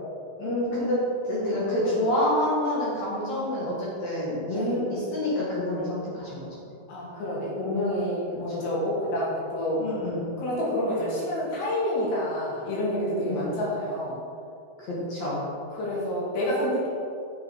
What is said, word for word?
음 근데 드 그러니까 그 좋아한다는 감정은 어쨌든 네. 인 있으니까 그분을 선택하신 거잖아요. 아 그러네. 운명이 그쵸. 먼저고 그다음에 또 음음. 그리고 또 그런 거 있잖아요. "시간은 타이밍이다." 이런 얘기도 되게 음. 많잖아요. 그쵸. 그래서 내가 선택